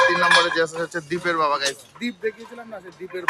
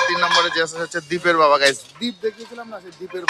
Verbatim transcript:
তিন নম্বরে যে আছে হচ্ছে দ্বীপের বাবা গাইস। দ্বীপ দেখিয়েছিলাম না, সেই দ্বীপের